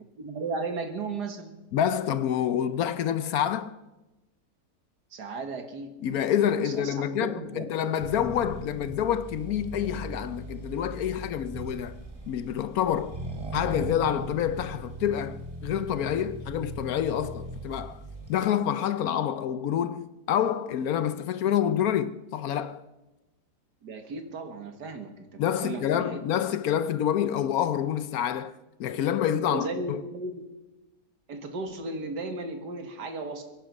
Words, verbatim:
نقول عليه مجنون مثلا. بس طب والضحك ده مش سعاده؟ سعاده اكيد. يبقى اذا بس انت لما السعاده تب... انت لما تزود لما تزود كميه اي حاجه عندك، انت دلوقتي اي حاجه بتزودها مش بتعتبر حاجه زياده عن الطبيعي بتاعها، فبتبقى غير طبيعيه، حاجه مش طبيعيه اصلا، فتبقى داخله في مرحله العبط او الجنون، او اللي انا ما بستفادش منهم الضروري، صح ولا لا؟ ده اكيد طبعا، انا فاهمك انت نفس بتتكلم في الكلام ايه. نفس الكلام في الدوبامين، او اه هرمون السعاده، لكن لما يزيد عن. زي ما بتقول، انت تقصد ان دايما يكون الحاجه وسط.